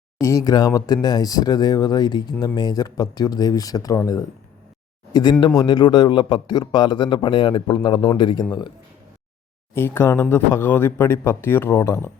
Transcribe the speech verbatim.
ഈ ഗ്രാമത്തിൻ്റെ ഐശ്വര്യദേവത ഇരിക്കുന്ന മേജർ പത്തിയൂർ ദേവീക്ഷേത്രമാണിത്. ഇതിൻ്റെ മുന്നിലൂടെയുള്ള പത്തിയൂർ പാലത്തിൻ്റെ പണിയാണ് ഇപ്പോൾ നടന്നുകൊണ്ടിരിക്കുന്നത്. ഈ കാണുന്നത് ഭഗവതിപ്പടി പത്തിയൂർ റോഡാണ്.